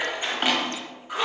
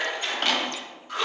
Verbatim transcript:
(no speech)